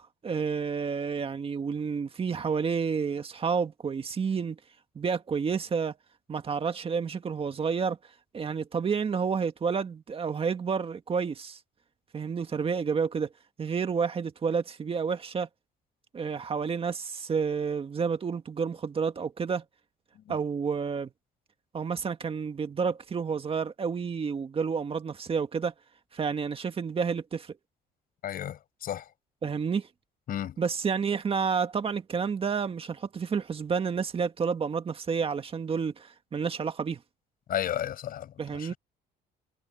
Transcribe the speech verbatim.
آآ يعني وإن في حواليه أصحاب كويسين، بيئة كويسة، ما اتعرّضش لأي مشاكل وهو صغير، يعني طبيعي إن هو هيتولد أو هيكبر كويس، فاهمني؟ وتربية إيجابية وكده، غير واحد اتولد في بيئة وحشة، آآ حواليه ناس آه، زي ما تقول تجار مخدرات أو كده، أو آه، أو مثلًا كان بيتضرب كتير وهو صغير أوي وجاله أمراض نفسية وكده، فيعني أنا شايف إن البيئة هي اللي بتفرق، ايوه صح. فاهمني؟ امم. بس يعني احنا طبعا الكلام ده مش هنحط فيه في الحسبان الناس اللي هي بتولد بأمراض نفسية، علشان دول ملناش علاقة بيهم، ايوه ايوه صح. فاهمني؟